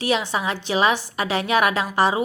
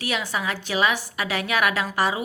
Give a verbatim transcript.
bukti yang sangat jelas adanya radang paru